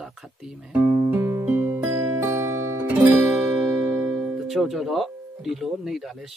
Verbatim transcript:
खत्ती में तो चो चो दो दिलो नहीं डाले